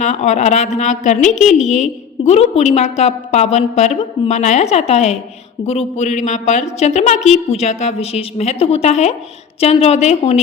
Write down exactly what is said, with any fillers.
और आराधना करने के लिए गुरु पूर्णिमा का पावन पर्व मनाया जाता है। गुरु पूर्णिमा पर चंद्रमा की पूजा का विशेष महत्व होता है। चंद्रोदय होने